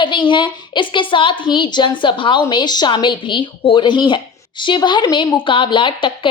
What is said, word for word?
कर रही हैं, इसके साथ ही जनसभाओं में शामिल भी हो रही हैं। शिवहर में मुकाबला टक्कर